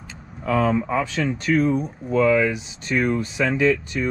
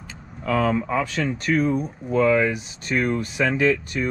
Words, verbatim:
Um, option two was to send it to